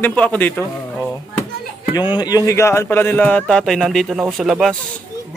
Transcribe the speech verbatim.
Din po ako dito. Oo. Yung yung higaan pala nila tatay nandito na sa labas.